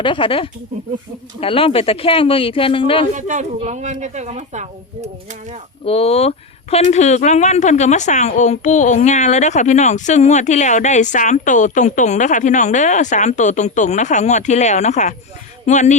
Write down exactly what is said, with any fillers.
เด้อค่ะเด้อค่ะลองไปตะแคงเบิ่งอีกเทื่อนึงเด้อเจ้าถูกรางวัลก็เจ้าก็มาสั่งองค์ปู่องค์ย่าแล้วโอ้เพิ่นถือรางวัลเพิ่นก็มาสั่งองค์ปู่องค์ย่าเลยเด้อค่ะพี่น้องซึ่งงวดที่แล้วได้สามโตตรงๆเด้อค่ะพี่น้องเด้อสามโตตรงๆนะคะงวดที่แล้วนะคะงวดนี้